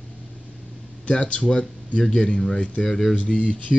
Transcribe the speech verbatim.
That's what you're getting right there. There's the E Q.